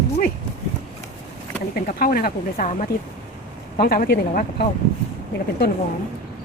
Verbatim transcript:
อุ้ยอันนี้เป็นกะเพรานะคะปลูกได้สามอาทิตย์สองสามอาทิตย์นี่แหละว่ากะเพรานี่ก็เป็นต้นหอม